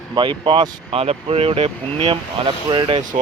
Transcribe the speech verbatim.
bypass ആലപ്പുഴയുടെ Punyam, ആലപ്പുഴയുടെ